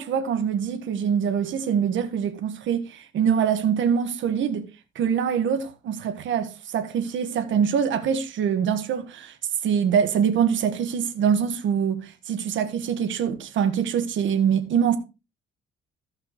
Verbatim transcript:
tu vois, quand je me dis que j'ai une vie réussie, c'est de me dire que j'ai construit une relation tellement solide que l'un et l'autre, on serait prêt à sacrifier certaines choses. Après, je, bien sûr, c'est, ça dépend du sacrifice, dans le sens où si tu sacrifies quelque chose, enfin, quelque chose qui est mais immense